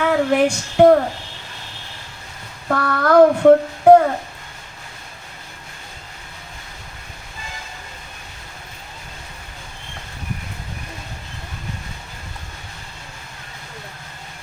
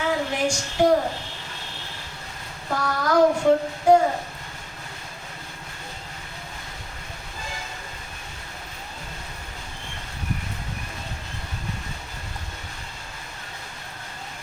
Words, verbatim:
harvest, paw foot,